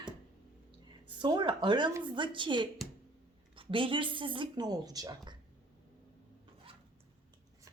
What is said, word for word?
Sonra aranızdaki belirsizlik ne olacak?